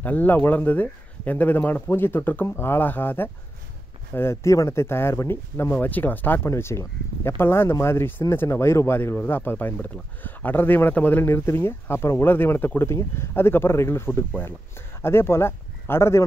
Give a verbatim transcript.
நல்லா உலர்ந்தது, எந்த விதமான பூஞ்சி தொற்றுக்கும் ஆளாகாத தீவனத்தை தயார் பண்ணி நம்ம வச்சுக்கலாம், ஸ்டாக் பண்ணி வச்சுக்கலாம். எப்போல்லாம் இந்த மாதிரி சின்ன சின்ன வயிறு உபாதைகள் வருதோ அப்போ அதை பயன்படுத்தலாம். அடர் தீவனத்தை முதல்ல நிறுத்துவீங்க, அப்புறம் உலர் தீவனத்தை கொடுப்பீங்க, அதுக்கப்புறம் ரெகுலர் ஃபுட்டுக்கு போயிடலாம். அதே போல் அடர் தீவனம்